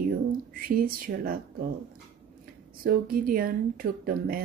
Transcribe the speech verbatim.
you, she shall not go. So Gideon took the man